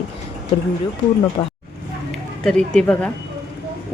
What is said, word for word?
तर व्हिडिओ पूर्ण पहा. तर इथे बघा